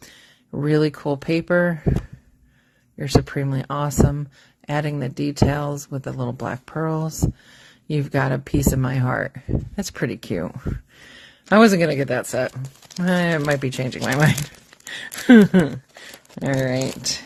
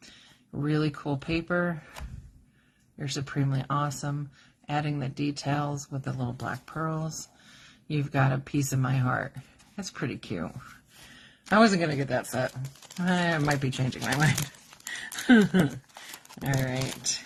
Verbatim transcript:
Really cool paper. You're supremely awesome. Adding the details with the little black pearls. You've got a piece of my heart. That's pretty cute. I wasn't going to get that set. I might be changing my mind. All right.